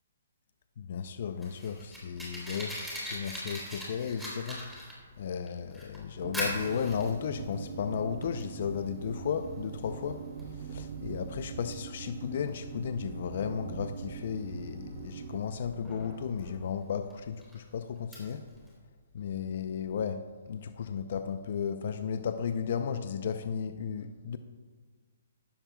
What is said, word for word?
Bien sûr, bien sûr. C'est d'ailleurs c'est ma série préférée, évidemment. Euh, j'ai regardé ouais, Naruto, j'ai commencé par Naruto, je les ai regardés deux fois, deux, trois fois. Et après, je suis passé sur Shippuden. Shippuden, j'ai vraiment grave kiffé. Et j'ai commencé un peu Boruto, mais j'ai vraiment pas accroché, du coup, j'ai pas trop continué. Mais ouais, du coup, je me tape un peu. Enfin, je me les tape régulièrement, je les ai déjà finis. eu- deux.